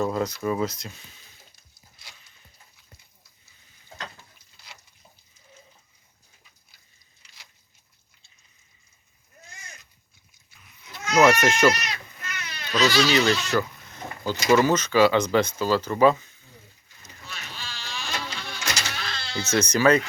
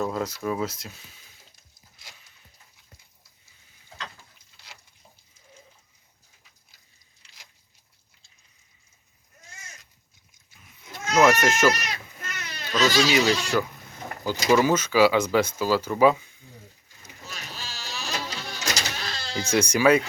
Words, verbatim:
Кіровоградської області. Ну, а це щоб розуміли, що от кормушка, азбестова труба. І це сімейка.